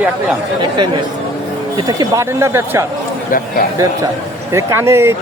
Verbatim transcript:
একটাই আনছে, একটাই নিয়েছে। এটা কি বারেন্ডা ব্যবসা? ব্যবসা ব্যবসা। এর কানে